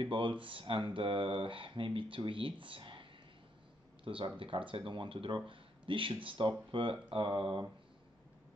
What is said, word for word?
bolts and uh, maybe two hits. Those are the cards I don't want to draw. This should stop uh,